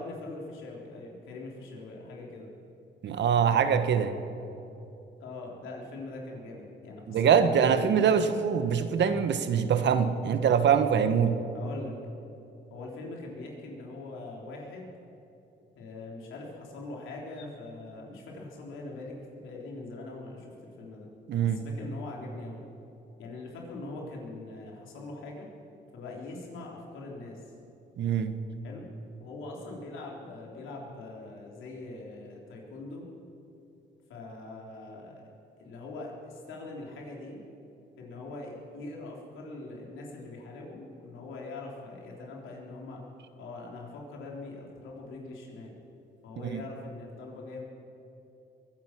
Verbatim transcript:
فاروق الفيشاوي تقريبا، كريم الفيشاوي حاجه كده. اه حاجه كده. اه لا الفيلم ده كان جامد يعني قصته. بجد انا الفيلم ده بشوفه بشوفه دايما بس مش بفهمه، يعني انت لو فاهمه فهموني. هقول لك، هو الفيلم كان بيحكي ان هو واحد آه، مش عارف حصل له حاجه، فمش فاكر حصل له ايه، انا بقالي بقالي من زمان قوي ما شفت الفيلم ده. بس فاكر ان هو عجبني قوي. يعني اللي فاكره ان هو كان آه، حصل له حاجه، فبقى يسمع افكار الناس. امم. حلو. وهو اصلا بيلعب بيلعب آه، زي آه، تايكوندو. ف اللي هو استخدم الحاجة دي في ان هو يقرأ افكار ال- الناس اللي بيحاربهم، وان هو يعرف يتنبأ ان هما اه انا هفكر ارمي اضربه برجلي الشمال، فهو امم. يعرف ان الضربة جاية